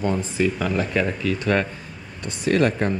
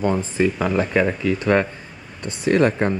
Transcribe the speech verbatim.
van szépen lekerekítve. Itt a széleken